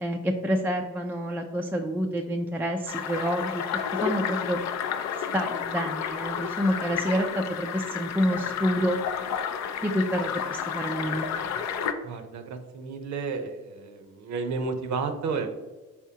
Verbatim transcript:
ehm, che preservano la tua salute, i tuoi interessi, i tuoi hobby, che ti fanno proprio star bene. Diciamo che la sigaretta potrebbe essere un po' uno scudo di cui però potresti fare a meno. Guarda, grazie mille, ehm, mi hai mi hai motivato e